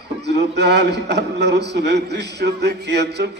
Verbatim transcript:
হযরত আলী আল্লাহ রাসূলের দৃশ্য দেখিয়া চোখে